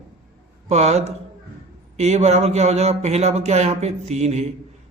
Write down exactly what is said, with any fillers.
पद ए बराबर क्या हो जाएगा, पहला पद क्या है यहाँ पे तीन है,